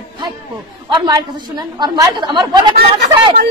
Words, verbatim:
থাকবো। ওর মায়ের কাছে শুনেন, ওর মায়ের কাছে আমার বোনের কাছে